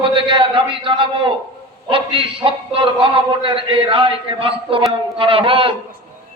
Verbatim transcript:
থেকে দাবি জানাবো অতি সত্বর গণভোটের এই রায়কে বাস্তবায়ন করা হোক।